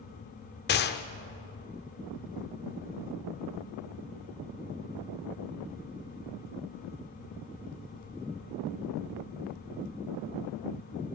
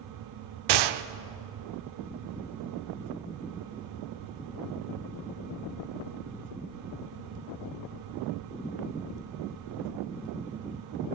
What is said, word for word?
(no speech)